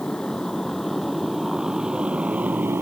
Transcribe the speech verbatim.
(no speech)